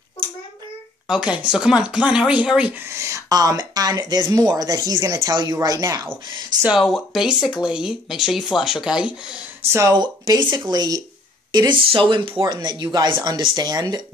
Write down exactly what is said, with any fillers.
Remember? Okay, so come on, come on, hurry, hurry. Um, and there's more that he's going to tell you right now. So basically, make sure you flush, okay? So basically, it is so important that you guys understand